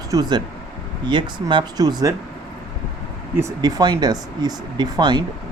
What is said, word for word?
to z, x maps to z is defined as is defined